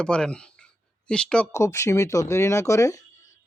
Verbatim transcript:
পারেন। স্টক খুব সীমিত, দেরি না করে